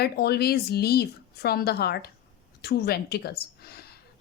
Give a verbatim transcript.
blood always leave from the heart through ventricles.